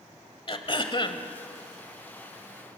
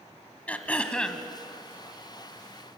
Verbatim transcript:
(no speech)